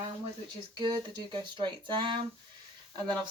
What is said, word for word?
downwards, which is good. They do go straight down. And then I've